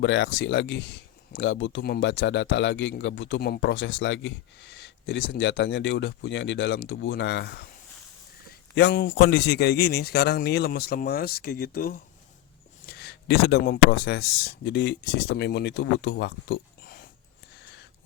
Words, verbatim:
bereaksi lagi, nggak butuh membaca data lagi, nggak butuh memproses lagi. Jadi senjatanya dia udah punya di dalam tubuh. Nah, yang kondisi kayak gini sekarang nih, lemes-lemes kayak gitu, dia sedang memproses. Jadi sistem imun itu butuh waktu